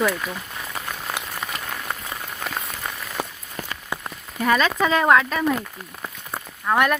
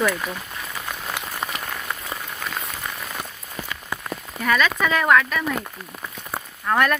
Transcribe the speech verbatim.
येतो. ह्यालाच सगळ्या वाटा माहिती. आम्हाला